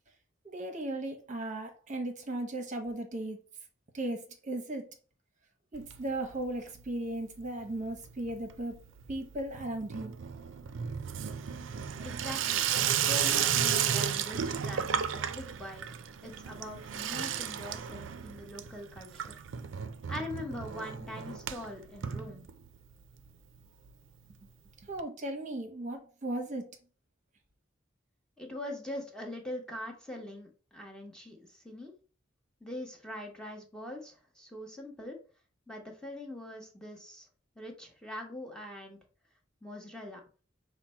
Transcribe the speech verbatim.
They really are, and it's not just about the taste, taste, is it? It's the whole experience, the atmosphere, the pe- people around you. Exactly. It's really more than just grabbing a quick bite, it's about immersing yourself in the local culture. I remember one tiny stall in Rome. Oh, tell me, what was it? It was just a little cart selling arancini, these fried rice balls, so simple, but the filling was this rich ragu and mozzarella.